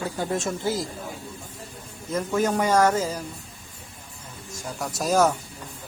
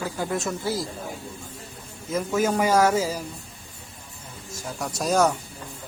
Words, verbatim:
na version three. Yan po yung may-ari. Ayan. Shoutout sa'yo.